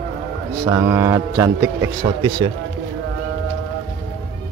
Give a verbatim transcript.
sangat cantik, eksotis ya.